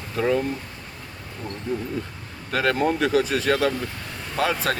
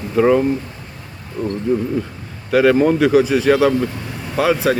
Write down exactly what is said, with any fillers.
drum te remonty, chociaż ja tam palca nie